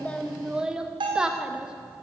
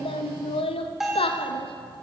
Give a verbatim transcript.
Dan dua lepas